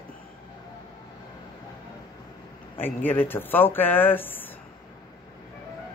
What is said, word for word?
I can get it to focus.